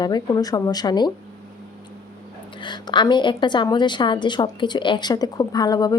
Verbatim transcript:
যাবে, কোনো সমস্যা নেই। আমি একটা চামচের সাহায্যে সব কিছু একসাথে খুব ভালোভাবে